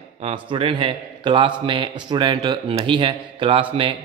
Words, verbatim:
student है, class में student नहीं है, क्लास में